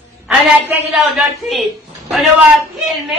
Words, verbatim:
And I take it out, that's it. When you want to kill me,